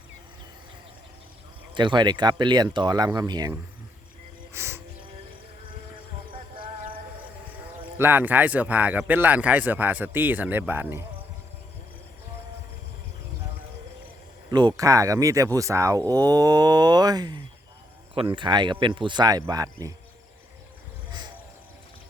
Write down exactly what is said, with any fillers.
จังค่อยได้กลับไปเรียนต่อรามคำแหงร้านขายเสื้อผ้ากับเป็นร้านขายเสื้อผ้าสตรีสันได้บาทนี่ลูกค้าก็มีแต่ผู้สาวโอ้ยคนขายก็เป็นผู้ชายบาทนี่